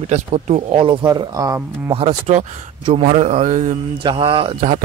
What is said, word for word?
transport to all over Maharashtra जो जहाँ जहाँ